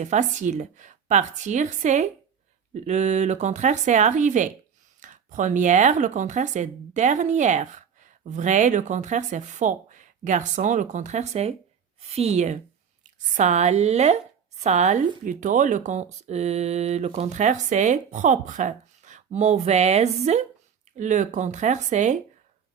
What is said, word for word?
c'est facile. Partir, c'est le, le contraire, c'est arriver. Première, le contraire, c'est dernière. Vrai, le contraire, c'est faux. Garçon, le contraire, c'est fille. Sale, sale, plutôt, le, euh, le contraire, c'est propre. Mauvaise, le contraire, c'est